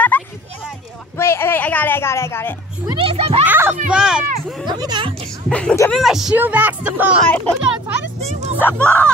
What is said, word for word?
Wait, okay, I got it, I got it, I got it. We need some help. Alpha! No, we not. Give me my shoe back, Stefan. We gotta try to stay. Stefan!